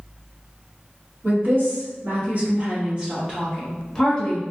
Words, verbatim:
With this, Matthew's companions stopped talking, partly